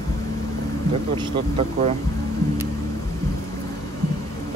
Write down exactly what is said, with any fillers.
Это вот что-то такое.